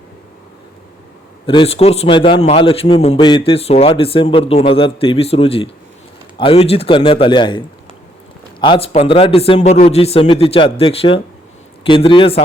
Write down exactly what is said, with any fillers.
Racecourse मैदान महालक्ष्मी मुंबई येथे सोळा डिसेंबर दोन हजार तेवीस रोजी आयोजित करण्यात आले आहे। आज पंधरा डिसेंबर रोजी समितीचे अध्यक्ष केंद्रीय